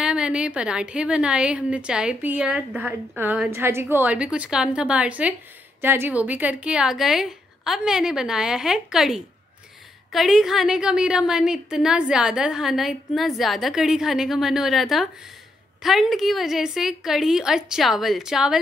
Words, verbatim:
मैंने पराठे बनाए, हमने चाय पिया, झाजी को और भी कुछ काम था बाहर से, झाजी वो भी करके आ गए। अब मैंने बनाया है कढ़ी। कढ़ी खाने का मेरा मन इतना ज़्यादा था ना, इतना ज़्यादा कढ़ी खाने का मन हो रहा था। ठंड की वजह से कढ़ी और चावल चावल